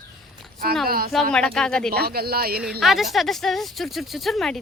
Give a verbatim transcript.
So ನಾವು vlog ಮಾಡಕ್ಕಾಗೋದಿಲ್ಲ. ಆದಷ್ಟು ಆದಷ್ಟು ಆದಷ್ಟು ಚುರ್ ಚುರ್ ಚುರ್ ಚುರ್ ಮಾಡಿ